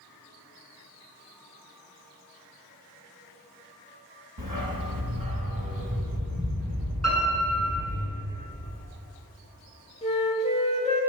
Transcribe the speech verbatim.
(no speech)